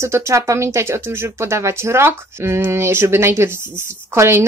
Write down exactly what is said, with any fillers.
to trzeba pamiętać o tym, żeby podawać rok, żeby najpierw w kolejności